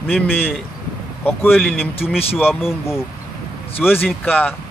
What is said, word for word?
Mimi kwa kweli ni mtumishi wa Mungu. Siwezi nika